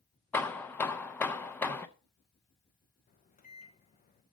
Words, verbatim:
(no speech)